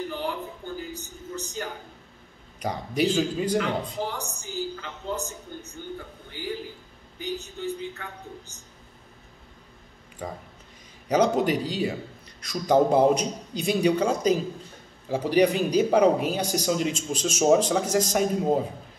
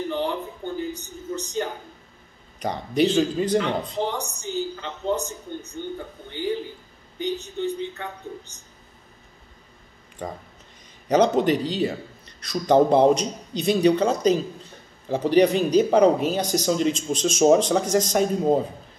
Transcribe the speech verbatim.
nove, quando eles se divorciaram. Tá, desde dois mil e dezenove. A posse, a posse conjunta com ele desde dois mil e quatorze. Tá. Ela poderia chutar o balde e vender o que ela tem. Ela poderia vender para alguém a cessão de direitos possessórios se ela quisesse sair do imóvel.